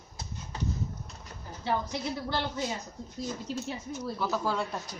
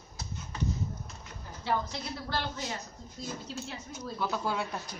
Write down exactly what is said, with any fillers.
যাও সেখান থেকে বুড়া লোক হয়ে আসো, তুই তুই পিছিয়ে পিছিয়ে আসবি। ওই কত করবে তাকে